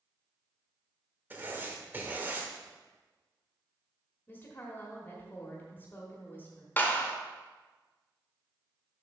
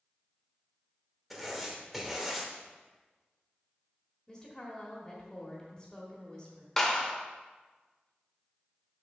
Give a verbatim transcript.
Mister Carlyle bent forward and spoke in a whisper.